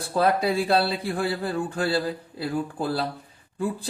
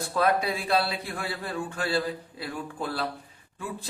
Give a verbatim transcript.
স্কোয়ারটা এদিকে আনলে কি হয়ে যাবে, রুট হয়ে যাবে। এই রুট করলাম, রুট